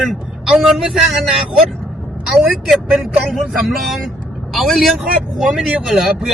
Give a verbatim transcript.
เอาเงินไม่สร้างอนาคตเอาไว้เก็บเป็นกองทุนสำรองเอาไว้เลี้ยงครอบครัวไม่ดีกว่าเหรอเพื่อ